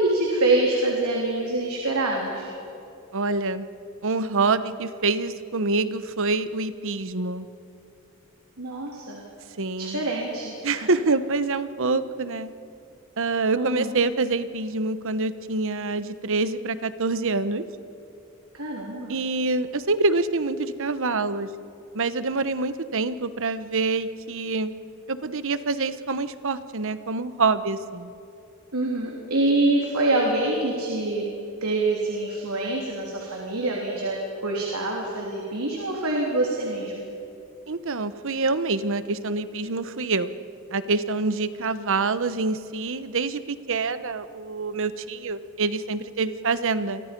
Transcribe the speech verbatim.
te fez fazer amigos inesperados? Olha, um hobby que fez isso comigo foi o hipismo. Nossa, Sim. diferente. Pois é, um pouco, né. Hã, eu comecei a Uhum. fazer hipismo quando eu tinha de treze para quatorze anos. Caramba. E eu sempre gostei muito de cavalos, mas eu demorei muito tempo para ver que eu poderia fazer isso como um esporte, né, como um hobby, assim. Uhum. E foi alguém que te teve, assim, influência na sua família? Alguém que já gostava de fazer hipismo ou foi você mesmo? Então, fui eu mesma, a questão do hipismo fui eu. A questão de cavalos em si, desde pequena, o meu tio, ele sempre teve fazenda.